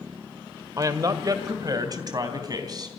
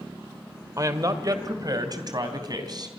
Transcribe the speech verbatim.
I am not yet prepared to try the case.